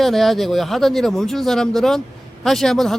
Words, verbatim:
해야 되고요. 하던 일을 멈춘 사람들은 다시 한번